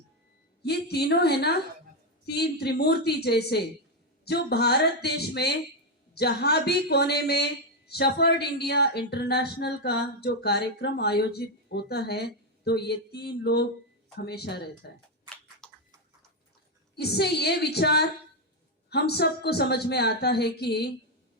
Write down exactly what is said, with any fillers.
ये तीनों है ना, तीन त्रिमूर्ति जैसे, जो भारत देश में जहां भी कोने में शेफर्ड इंडिया इंटरनेशनल का जो कार्यक्रम आयोजित होता है तो ये तीन लोग हमेशा रहता है। इससे ये विचार हम सबको समझ में आता है कि